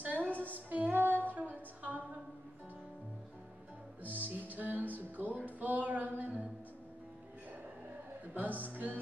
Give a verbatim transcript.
Sends a spear through its heart. The sea turns to gold for a minute. The buskers